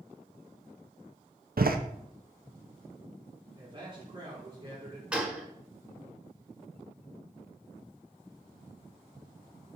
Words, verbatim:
A vast crowd was gathered at